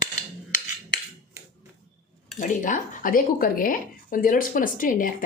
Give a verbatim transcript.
ನೋಡಿ. ಈಗ ಅದೇ ಕುಕ್ಕರ್ಗೆ ಒಂದೆರಡು ಸ್ಪೂನ್ ಅಷ್ಟು ಎಣ್ಣೆ ಹಾಕ್ತಾ